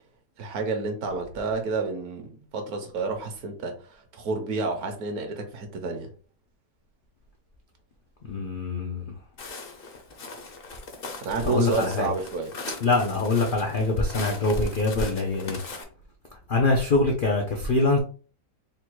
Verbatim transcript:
الحاجة اللي انت عملتها كده من فترة صغيرة وحاسس ان انت فخور بيها او حاسس ان هي نقلتك في حتة تانية. مم. انا عارف ان هو هقول لك سؤال على حاجه. صعب شوية. لا لا هقول لك على حاجه، بس انا هجاوب اجابه اللي هي ايه. انا الشغل ك كفريلانس